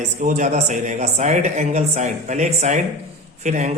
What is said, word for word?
इसको वो ज्यादा सही रहेगा। साइड एंगल साइड, पहले एक साइड फिर एंगल